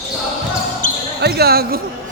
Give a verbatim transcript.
Ay, gago.